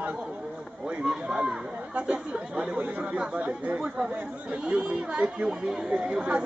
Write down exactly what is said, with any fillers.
Oye, bien, vale. Vale, vale, vale. Excuse me, excuse me, excuse me.